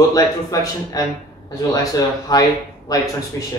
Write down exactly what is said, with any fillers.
both light reflection and as well as a high light transmission.